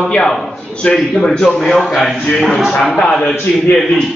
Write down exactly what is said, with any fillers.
掉，所以你根本就没有感觉有强大的静电力。